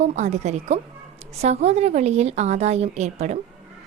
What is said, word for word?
அதிகரிக்கும். சகோதர வழியில் ஆதாயம் ஏற்படும்.